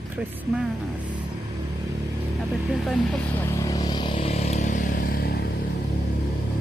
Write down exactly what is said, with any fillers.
คริสต์มาสเอาไปขึ้นต้นก็สวย